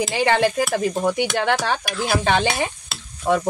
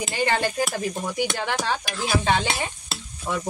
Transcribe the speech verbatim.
नहीं डाले थे तभी बहुत ही ज़्यादा था, तभी हम डाले हैं और